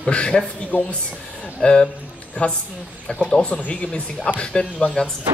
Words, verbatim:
Beschäftigungskasten. Da kommt auch so in regelmäßigen Abständen über den ganzen Tag.